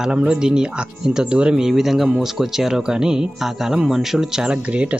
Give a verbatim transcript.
కాలంలో దీన్ని ఇంత దూరం ఏ విధంగా మోసుకొచ్చారో కానీ ఆ కాలం మనుషులు చాలా గ్రేట్.